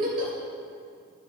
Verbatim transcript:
(no speech)